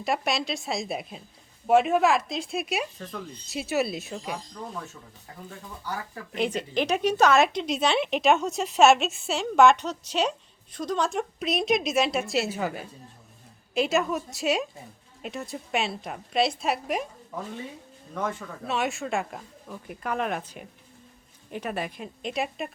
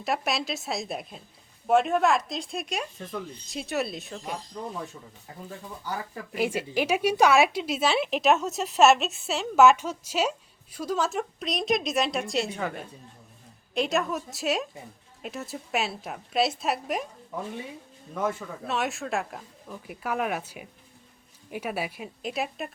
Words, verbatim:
এটা প্যান্টের সাইজ দেখেন, বডি হবে আটত্রিশ থেকে ছেচল্লিশ। ওকে, মাত্র নয়শো টাকা। এখন দেখাবো আরেকটা প্রিন্ট। এই যে এটা কিন্তু আরেকটা ডিজাইন, এটা হচ্ছে ফ্যাব্রিক সেম বাট হচ্ছে শুধুমাত্র প্রিন্টের ডিজাইনটা চেঞ্জ হবে। এটা হচ্ছে এটা হচ্ছে প্যান্টটা, প্রাইস থাকবে অনলি নয়শো টাকা। নয়শো টাকা। ওকে, কালার আছে, এটা দেখেন, এটা একটা